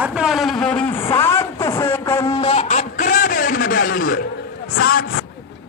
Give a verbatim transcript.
आता आलेली जोडी सात सेकंद अकरा मिनिट मध्ये आलेली आहे. सात